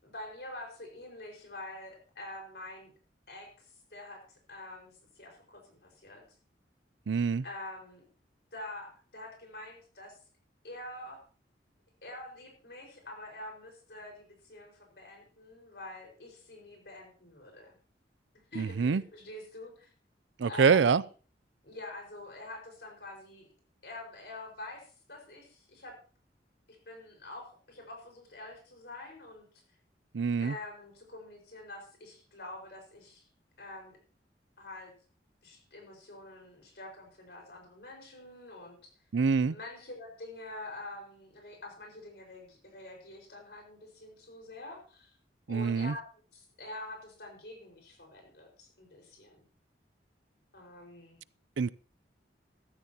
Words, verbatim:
Bei mir war es so ähnlich, weil äh, mein Ex, der hat, ähm, das ist ja vor kurzem passiert, Mhm. ähm, da, der hat gemeint, dass er, er liebt mich, aber er müsste die Beziehung von beenden, weil ich sie nie beenden würde. Mhm. Verstehst du? Okay, Ähm, ja. ja, also er hat das dann quasi, er, er weiß, dass ich, ich habe, ich bin auch, ich habe auch versucht, ehrlich zu sein und Mhm. ähm, zu kommunizieren, dass ich glaube, dass ich ähm, halt Emotionen stärker empfinde als andere Menschen und Mhm. manche Dinge, ähm, auf manche Dinge reagiere ich dann halt ein bisschen zu sehr und er Mhm. hat, er hat es dann gegen mich verwendet, ein bisschen. Ähm, In